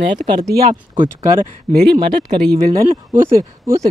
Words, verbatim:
कर दिया, कुछ कर मेरी मदद कर। इविल नन उस उस